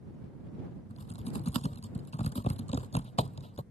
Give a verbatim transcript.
(no speech)